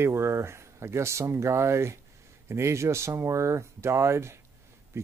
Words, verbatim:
where I guess some guy in Asia somewhere died